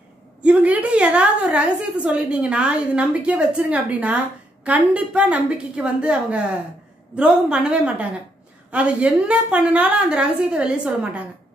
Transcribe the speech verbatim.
இவங்க கிட்ட ஏதாவது ஒரு ரகசியத்தை சொல்லிட்டீங்கன்னா இது நம்பிக்கையா வச்சிருங்க அப்படின்னா கண்டிப்பா நம்பிக்கைக்கு வந்து அவங்க துரோகம் பண்ணவே மாட்டாங்க. அதை என்ன பண்ணினாலும் அந்த ரகசியத்தை வெளியே சொல்ல மாட்டாங்க.